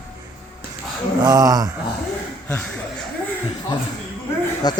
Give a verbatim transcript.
아. 약간